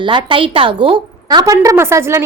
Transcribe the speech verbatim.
நல்லா டைட் ஆகும். நான் பண்ற மசாஜ்ல